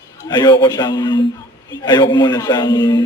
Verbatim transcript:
ayoko siyang, ayoko muna siyang